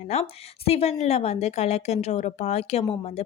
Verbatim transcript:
ஏன்னா சிவனில் வந்து கலக்கின்ற ஒரு பாக்கியமும் வந்து